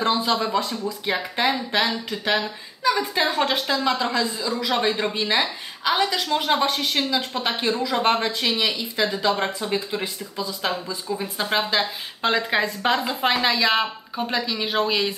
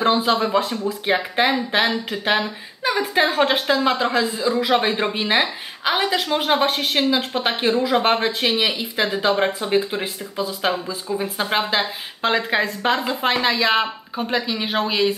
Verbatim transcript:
brązowe właśnie błyski jak ten, ten czy ten, nawet ten, chociaż ten ma trochę z różowej drobiny, ale też można właśnie sięgnąć po takie różowawe cienie i wtedy dobrać sobie któryś z tych pozostałych błysków, więc naprawdę paletka jest bardzo fajna, ja kompletnie nie żałuję jej